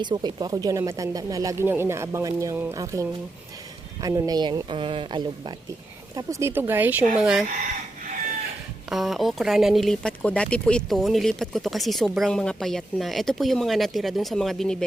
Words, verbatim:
Suki po ako dyan na matanda na lagi niyang inaabangan niyang aking ano na yan, uh, alugbati. Tapos dito guys, yung mga uh, okra na nilipat ko. Dati po ito, nilipat ko to kasi sobrang mga payat na. Ito po yung mga natira dun sa mga binibenta.